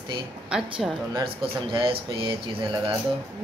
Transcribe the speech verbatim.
थी। अच्छा। तो नर्स को समझाया इसको ये चीजें लगा दो।